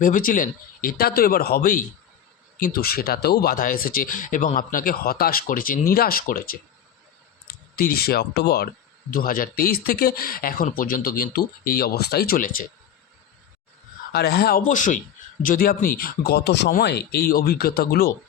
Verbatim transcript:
ভেবেছিলেন এটা তো এবার হবেই, কিন্তু সেটাতেও বাধা এসেছে এবং আপনাকে হতাশ করেছে, নিরাশ করেছে। তিরিশে অক্টোবর দু হাজার তেইশ থেকে এখন পর্যন্ত কিন্তু এই অবস্থাই চলেছে। আর হ্যাঁ, অবশ্যই যদি আপনি গত সময়ে এই অভিজ্ঞতাগুলো